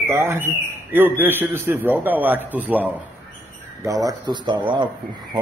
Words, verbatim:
tarde, eu deixo ele se ver. Olha o Galactus lá, ó. Galactus tá lá, ó.